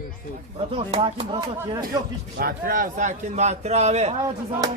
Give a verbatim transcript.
Murat sakin, Murat gerek yok hiçbir şey. Batır abi sakin, Batır abi.